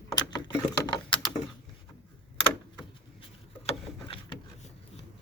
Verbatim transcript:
(no speech)